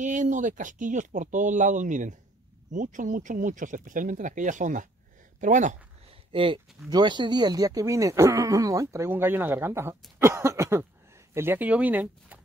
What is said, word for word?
lleno de casquillos por todos lados, miren. Muchos, muchos, muchos, especialmente en aquella zona. Pero bueno, eh, yo ese día, el día que vine, traigo un gallo en la garganta. El día que yo vine,